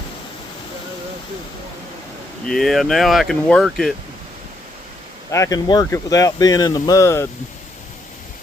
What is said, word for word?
Yeah, now I can work it. I can work it without being in the mud.